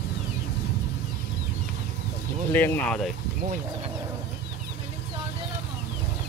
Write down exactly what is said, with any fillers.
Liên màu rồi.